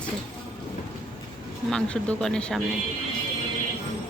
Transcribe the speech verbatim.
মাংসের দোকানের সামনে।